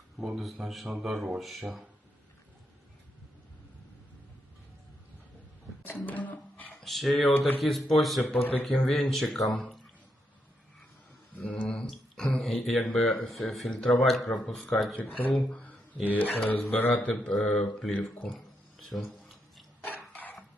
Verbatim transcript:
буде значно дорожче. Ще є отакий спосіб по таким венчикам, якби фільтрувати, пропускати ікру і збирати плівку цю.